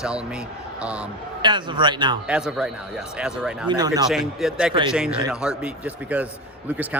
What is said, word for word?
telling me. Um, as of right now. As of right now, yes. As of right now. We that know could nothing. change. That could Crazy, change right? in a heartbeat just because Lucas County